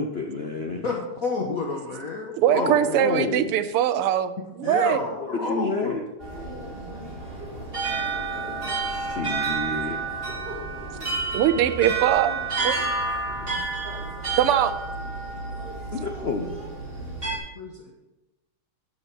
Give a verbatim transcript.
stupid, man. Oh, with us, man. What Chris oh, said oh. we deep in fuck, ho? Yeah. What you saying? We deep in fuck. Come on. No.